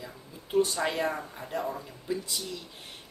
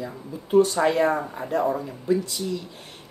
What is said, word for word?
yang betul sayang, ada orang yang benci,